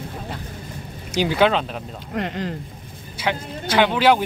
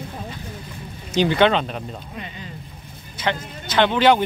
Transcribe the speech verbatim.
지금 밀가루 안 들어갑니다. 네, 네. 찰, 찰보리하고